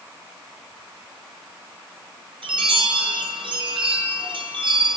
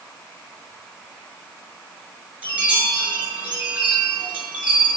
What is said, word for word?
(no speech)